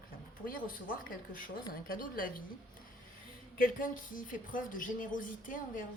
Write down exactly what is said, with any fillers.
Vous pourriez recevoir quelque chose, un cadeau de la vie, quelqu'un qui fait preuve de générosité envers